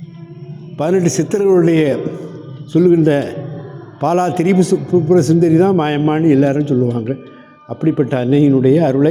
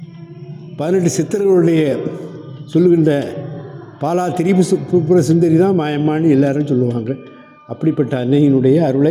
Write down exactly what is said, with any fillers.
பதினெட்டு சித்தர்களுடைய சொல்லுகின்ற பாலா திரிபுர சுந்தரி தான் மாயம்மான்னு எல்லாரும் சொல்லுவாங்க. அப்படிப்பட்ட அன்னையினுடைய அருளை